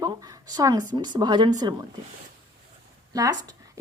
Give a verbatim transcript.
এবং সংস মিনস ভজনসের মধ্যে। লাস্ট